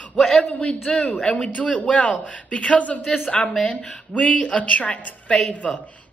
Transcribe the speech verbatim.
Whatever we do, and we do it well, because of this, amen, we attract favor.